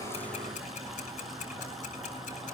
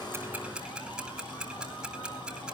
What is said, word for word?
(no speech)